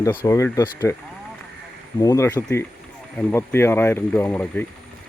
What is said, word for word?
എൻ്റെ soil test മൂന്ന് ലക്ഷത്തി എൺപത്തി ആറായിരം രൂപ മുടക്കി